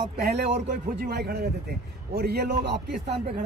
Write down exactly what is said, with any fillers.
पहले और कोई फौजी भाई खड़े रहते थे और ये लोग आपके स्थान पे खड़े